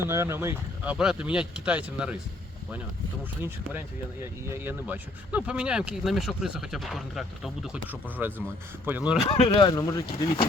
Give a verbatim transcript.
Наверное, ми апарати міняти китайцям на рис. Поняв? Тому що інших варіантів я, я, я, я не бачу. Ну, поміняємо на мішок риса хоча б кожен трактор, то буде хоч що пожрати зимою. Поняв? Ну реально, мужики, дивіться.